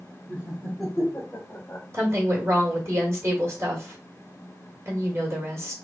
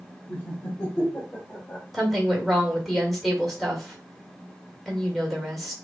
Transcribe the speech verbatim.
Something went wrong with the unstable stuff, and you know the rest.